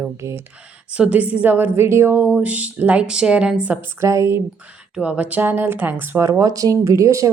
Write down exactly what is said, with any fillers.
Gail. So this is our video. Sh- like, share, and subscribe to our channel. Thanks for watching. Video